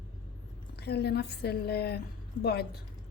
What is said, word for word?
خلي نفس البعد